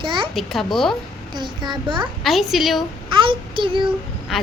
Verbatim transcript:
দেখাবো দেখাবো আহিছিলো আহিছিলো